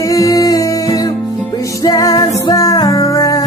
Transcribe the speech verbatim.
Wish that's fine.